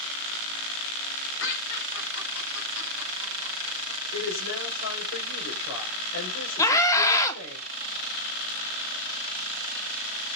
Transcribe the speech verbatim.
It is now time for you to try, and this is ah! a